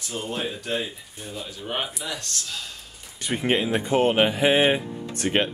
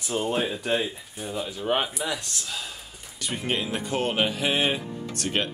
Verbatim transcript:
to a later date. Yeah, that is a right mess. So we can get in the corner here to get